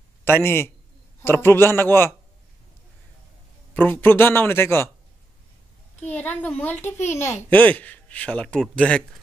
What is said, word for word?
তাই নি তোর প্রুফ দেখান না কো প্রুফ প্রুফ দেখান না উনি তাই কো কি এরাম তো মোবাইল টিভি নাই এই শালা টুট দেখ